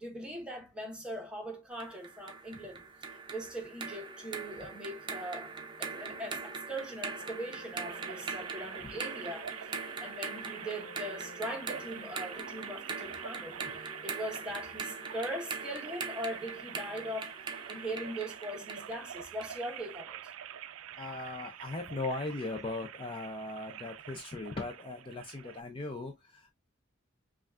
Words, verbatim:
Do you believe that when Sir Howard Carter from England visited Egypt to uh, make uh, an, an excursion or excavation of this uh, pyramid area, and when he did uh, strike the tomb, uh, the tomb of Tutankhamun, it was that his curse killed him, or did he died of inhaling those poisonous gases? What's your take on it? Uh, I have no idea about uh, that history, but uh, the last thing that I knew